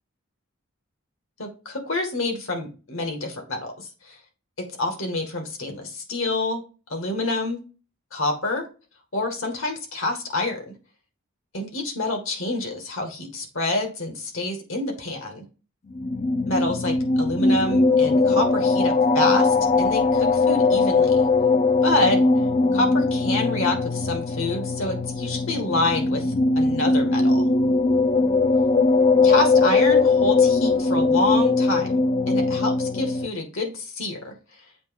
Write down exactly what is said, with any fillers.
So, cookware is made from many different metals. It's often made from stainless steel, aluminum, copper, or sometimes cast iron. And each metal changes how heat spreads and stays in the pan. Metals like aluminum and copper heat up fast and they cook food evenly. But copper can react with some foods, so it's usually lined with another metal. Cast iron holds heat for a long time and it helps give food a good sear.